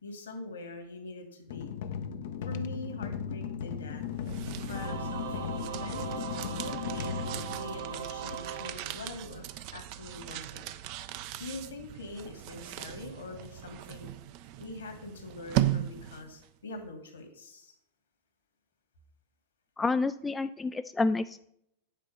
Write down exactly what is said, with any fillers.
you somewhere you needed to be. For me, heartbreak did that, but something different. And the way in which it what I was asking you later. Do you think pain is necessary or is something we happen to learn from because we have no choice? Honestly, I think it's a mix.